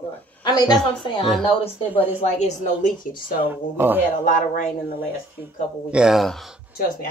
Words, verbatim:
Right. I mean, that's what I'm saying. Yeah. I noticed it, but it's like it's no leakage. So when we oh. had a lot of rain in the last few couple weeks. Yeah. Trust me.